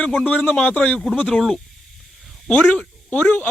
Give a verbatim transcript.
കൊണ്ടുവരുന്ന മാത്രമേ ഈ കുടുംബത്തിലുള്ളൂ. ഒരു ഒരു